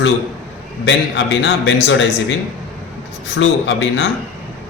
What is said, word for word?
Flu. Pen அப்படின்னா பென்சோடைசிபின், flu அப்படின்னா